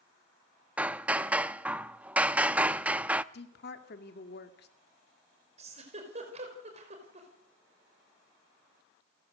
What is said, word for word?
Depart from evil works.